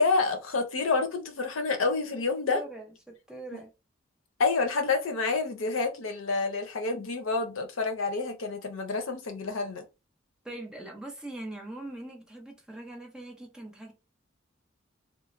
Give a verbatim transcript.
حاجة خطيرة وأنا كنت فرحانة أوي في اليوم ده. شطورة شطورة. أيوة، لحد دلوقتي معايا فيديوهات لل... للحاجات دي، بقعد أتفرج عليها، كانت المدرسة مسجلها لنا. طيب لا بصي، يعني عموما بما انك بتحبي تتفرجي عليها، فهي اكيد كانت حاجة